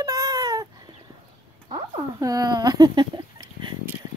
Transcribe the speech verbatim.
Ah.